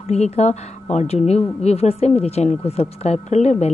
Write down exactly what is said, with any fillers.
रहेगा और जो न्यू व्यूवर्स है मेरे चैनल को सब्सक्राइब कर लें, बेल